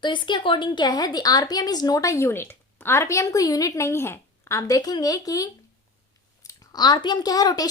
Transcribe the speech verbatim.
तो इसके अकॉर्डिंग क्या है, the RPM is not a unit, RPM कोई यूनिट नहीं है। आप देखेंगे कि आरपीएम क्या है, रोटेशन